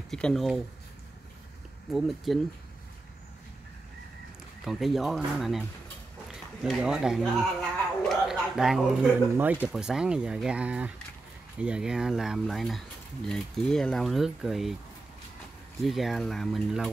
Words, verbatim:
Chicano bốn mươi chín. Còn cái gió nó nè anh em, cái gió đang đang mình mới chụp hồi sáng, bây giờ ra bây giờ ra làm lại nè, giờ chỉ lau nước rồi chỉ ra là mình lau